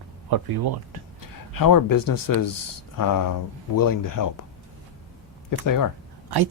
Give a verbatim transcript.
what we want. How are businesses uh, willing to help, if they are?